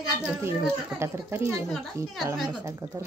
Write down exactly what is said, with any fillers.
ଏମିତି ହେଉଛି ଖଟା ତରକାରୀ, ହେଉଛି କଳମ ଶାଗ ତରକାରୀ।